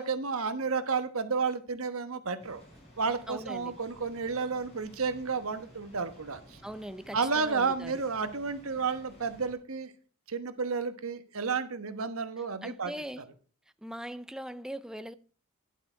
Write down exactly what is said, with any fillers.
ఏమో అన్ని రకాలు పెద్దవాళ్ళు తినేవేమో పెట్టరు. వాళ్ళ కోసం అవునండి. కొన్ని కొన్ని ఇళ్లలోని ప్రత్యేకంగా వండుతూ ఉంటారు కూడా. అవునండి. ఖచ్చితంగా అలాగా వండుతారు. మీరు అటువంటి వాళ్ళ పెద్దలకి, చిన్న పిల్లలకి ఎలాంటి నిబంధనలు అవి అంటే పాటిస్తారు? మా ఇంట్లో అండి ఒకవేళ